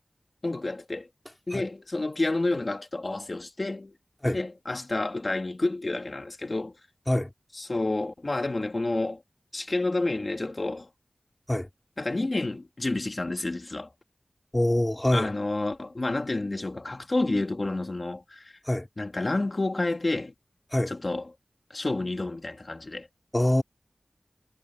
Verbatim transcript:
音楽やってて、はい。で、そのピアノのような楽器と合わせをして、はい。で、明日歌いに行くっていうだけなんですけど、はい。そう、まあでもね、この試験のためにね、ちょっと、はい。なんかにねん準備してきたんですよ、実は。おー、はあい。の、まあなんて言うんでしょうか、格闘技でいうところのその、はい。なんかランクを変えて、はい。ちょっと勝負に挑むみたいな感じで。あー